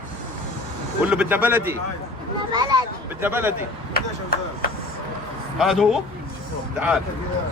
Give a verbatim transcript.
قول له بدنا بلدي. بدنا بلدي. بدنا بلدي. هذا هو؟ تعال.